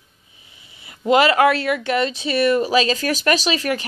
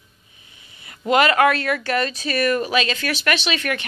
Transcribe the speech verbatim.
What are your go-to, like if you're, especially if you're